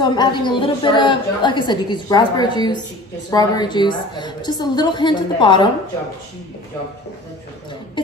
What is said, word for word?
So I'm adding a little bit of, like I said, you can use raspberry juice, strawberry juice, just a little hint at the bottom.